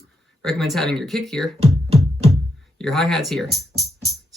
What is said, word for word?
recommends having your kick here, your hi-hats here.